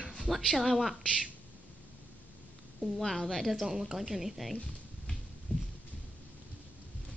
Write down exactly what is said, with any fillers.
What shall I watch? Wow, that doesn't look like anything.